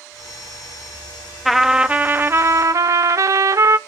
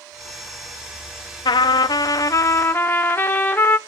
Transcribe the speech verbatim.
(no speech)